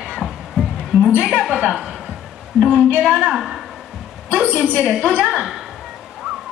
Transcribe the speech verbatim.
मुझे क्या पता, ढूंढ के लाना। तू सिंसियर है, तू जाना।